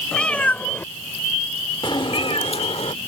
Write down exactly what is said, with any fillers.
(no speech)